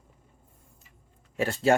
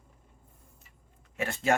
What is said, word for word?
It is just